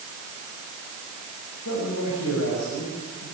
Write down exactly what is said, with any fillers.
But more curiosity.